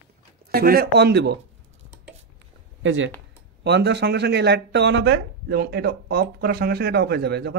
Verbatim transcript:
এখানে অন দিব, এই যে অন দেওয়ার সঙ্গে সঙ্গে এই লাইটটা অন হবে এবং এটা অফ করার সঙ্গে সঙ্গে এটা অফ হয়ে যাবে। যখন